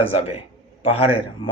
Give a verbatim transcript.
যাবে পাহাড়ের